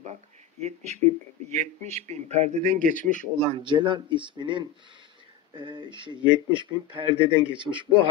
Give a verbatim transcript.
Bak yetmiş bin perdeden geçmiş olan Celal isminin e, şey yetmiş bin perdeden geçmiş. Bu